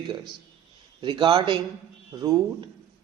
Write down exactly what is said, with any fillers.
figures regarding root